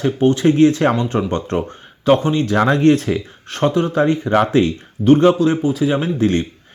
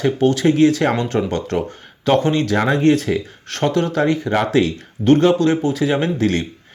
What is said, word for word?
পৌঁছে গিয়েছে আমন্ত্রণপত্র। তখনই জানা গিয়েছে সতেরো তারিখ রাতেই দুর্গাপুরে পৌঁছে যাবেন দিলীপ।